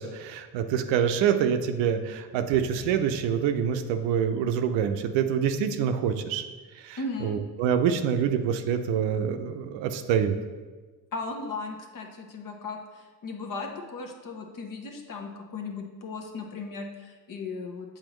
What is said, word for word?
ты скажешь это, я тебе отвечу следующее, в итоге мы с тобой разругаемся. Ты этого действительно хочешь? Вот. Мгм. Ну и обычно люди после этого, э, отстают. А онлайн, кстати, у тебя как? Не бывает такое, что вот ты видишь там какой-нибудь пост, например, и вот